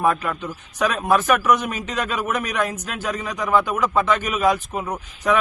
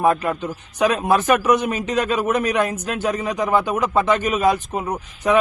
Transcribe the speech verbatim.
మాట్లాడుతున్నారు. సరే మరుసటి రోజు మీ ఇంటి దగ్గర కూడా మీరు ఆ ఇన్సిడెంట్ జరిగిన తర్వాత కూడా పటాకీలు కాల్చుకున్నారు. సరే